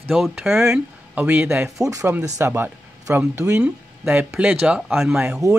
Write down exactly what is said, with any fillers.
thou turn away thy foot from the Sabbath, from doing thy pleasure on my holy